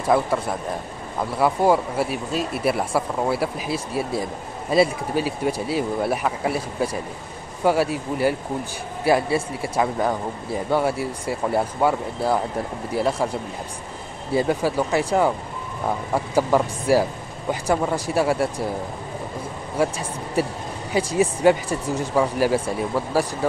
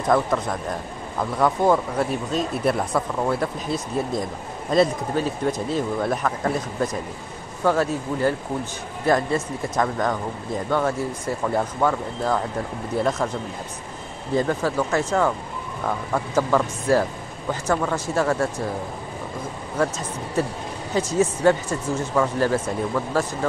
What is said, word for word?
تعاود ترجع معاه. عبد الغفور غادي يبغي يدير العصا الرويضه في الحياه ديال اللعبه على هاد الكذبه اللي كذبات عليه وعلى الحقيقه اللي خبات عليه، فغادي يقولها لكلشي كاع الناس اللي كتعامل معاهم نعمه غادي يسيقوا ليها الخبر بانها عندها الام ديالها خارجه من الحبس. نعمه في هاد الوقيته غتدبر بزاف، وحتى من رشيده غادا غتحس بالذنب حيت هي السبب حتى تزوجات براجل لاباس عليه، وما ظناش